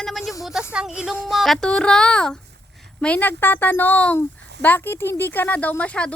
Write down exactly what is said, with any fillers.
naman yung butas ng ilong mo. Katuro, may nagtatanong, bakit hindi ka na daw masyado